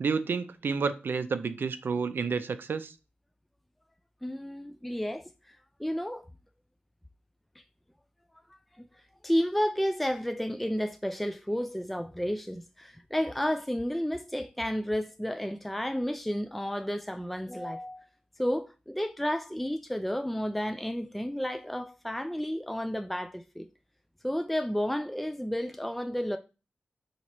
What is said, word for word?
Do you think teamwork plays the biggest role in their success? Mm, yes, you know, teamwork is everything in the special forces operations. Like a single mistake can risk the entire mission or the someone's life. So they trust each other more than anything, like a family on the battlefield. So their bond is built on the